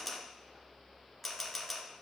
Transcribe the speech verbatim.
(no speech)